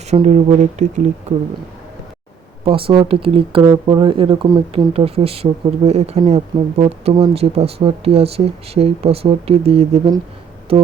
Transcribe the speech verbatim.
অপশনটির উপর একটি ক্লিক করবেন। পাসওয়ার্ডে ক্লিক করার পরে এরকম একটি ইন্টারফেস শো করবে। এখানে আপনার বর্তমান যে পাসওয়ার্ডটি আছে সেই পাসওয়ার্ডটি দিয়ে দেবেন। তো